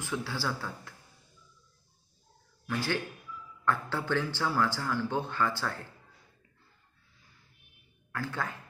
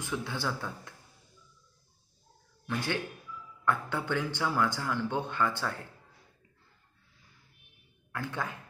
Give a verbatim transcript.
सुद्धा जातात. म्हणजे आत्तापर्यंतचा माझा अनुभव हाच आहे. आणि काय